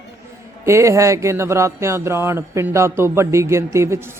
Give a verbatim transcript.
ਇਹ ਹੈ ਕਿ ਨਵਰਾਤਿਆਂ ਦੌਰਾਨ ਪਿੰਡਾਂ ਤੋਂ ਵੱਡੀ ਗਿਣਤੀ ਵਿੱਚ